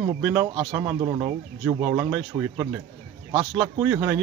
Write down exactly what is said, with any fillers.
मुभमेन्टआव आसाम आन्दोलनाव जिउ बावलांनाय शहीदफोरनो पाँच लाख करि होनायनि